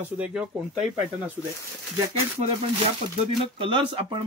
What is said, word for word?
असू दे किंवा कोणताही पॅटर्न असू दे, जॅकेट्स मध्ये पण ज्या पद्धतीने कलर्स आपण